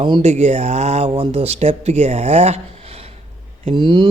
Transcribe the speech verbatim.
ಸೌಂಡಿಗೆ ಆ ಒಂದು ಸ್ಟೆಪ್ಪಿಗೆ ಇನ್ನೂ